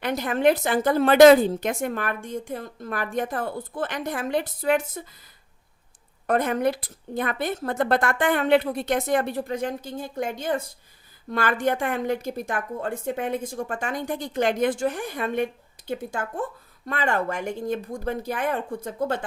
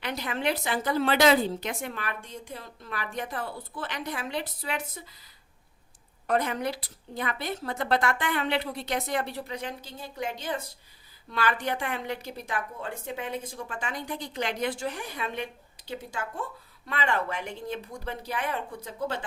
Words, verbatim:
And Hamlet's uncle murdered him, कैसे मार दिए थे मार दिया था उसको। एंड हेमलेट स्वेट्स, और हेमलेट यहाँ पे मतलब बताता है हेमलेट को कि कैसे अभी जो प्रेजेंट किंग है क्लैडियस मार दिया था हेमलेट के पिता को, और इससे पहले किसी को पता नहीं था कि क्लैडियस जो है हेमलेट के पिता को मारा हुआ है, लेकिन ये भूत बन के आया और खुद सबको बता